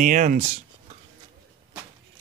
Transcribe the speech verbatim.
the ends.